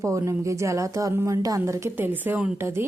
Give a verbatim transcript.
పౌర్ణమికి జలాతోరణం అంటే అందరికీ తెలిసే ఉంటుంది.